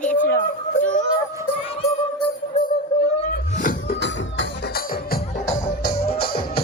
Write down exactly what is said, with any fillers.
দিয়েছিল।